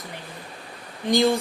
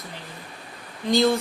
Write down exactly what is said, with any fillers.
News